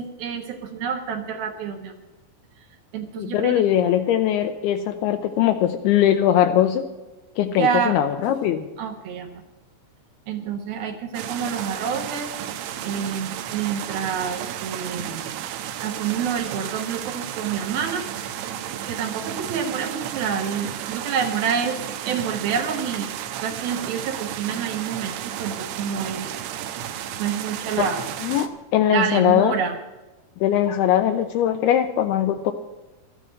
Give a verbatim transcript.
eh, se cocina bastante rápido, mi amor. Entonces, yo pero lo ideal es tener esa parte como que los arroces que estén ya cocinados rápido. Ok, amor. Entonces hay que hacer como los arroces eh, mientras eh, hacemos lo del cordón blue con, con mi hermana, que tampoco es que se demora mucho, la, lo que la demora es envolverlos y casi ellos se cocinan ahí un momentito, entonces no es, no es mucha la, en la, la ensalada demora. De la ensalada de lechuga crespa, mango todo.